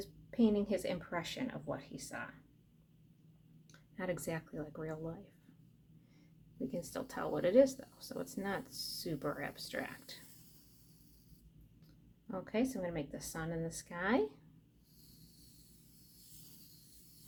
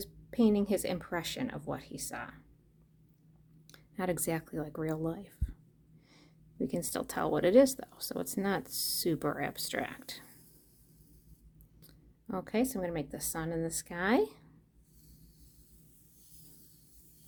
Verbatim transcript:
painting his impression of what he saw. Not exactly like real life. We can still tell what it is though, so it's not super abstract. Okay, so I'm going to make the sun in the sky.